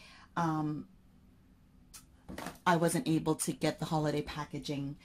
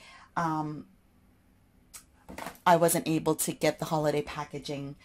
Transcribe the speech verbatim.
Um, I wasn't able to get the holiday packaging